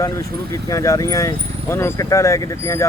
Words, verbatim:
ਵੀ ਸ਼ੁਰੂ ਕੀਤੀਆਂ ਜਾ ਰਹੀਆਂ ਹੈ, ਉਹਨਾਂ ਨੂੰ ਕਿੱਟਾਂ ਲੈ ਕੇ ਦਿੱਤੀਆਂ ਜਾ